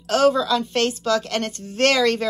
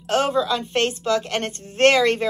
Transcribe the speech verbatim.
over on Facebook, and it's very, very